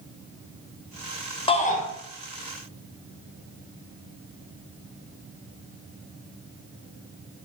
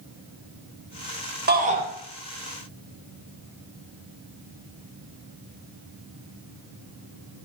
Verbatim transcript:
(no speech)